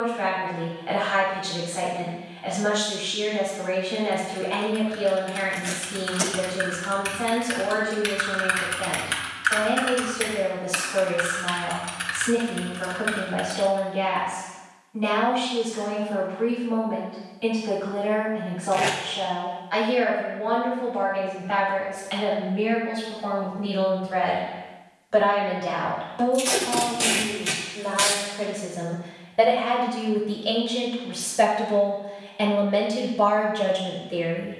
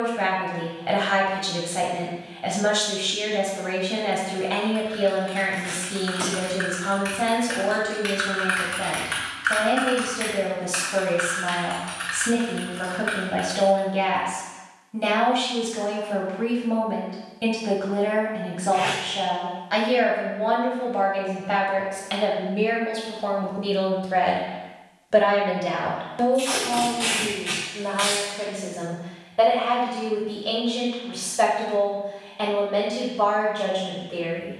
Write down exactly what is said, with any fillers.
rapidly at a high pitch of excitement, as much through sheer desperation as through any appeal inherent in his scheme, either to his common sense or to his romantic bent. The landlady stood there with a spurious smile, sniffing for cooking by stolen gas. Now she was going for a brief moment into the glitter and exalted shell. A year of wonderful bargains in fabrics and of miracles performed with needle and thread. But I am in doubt. Those calls reviews from the highest criticism that it had to do with the ancient, respectable, and lamented bar judgment theory.